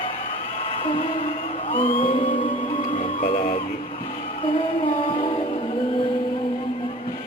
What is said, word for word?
Palagi.